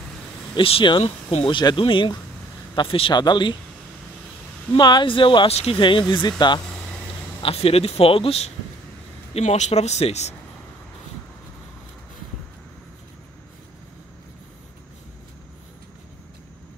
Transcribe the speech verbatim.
Este ano, como hoje é domingo, tá fechado ali. Mas eu acho que venho visitar a Feira de Fogos e mostro para vocês.